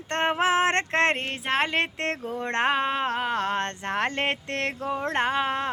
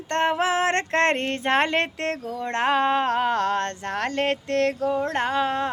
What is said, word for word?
तवार करी झाले ते गोडा, झाले ते गोडा.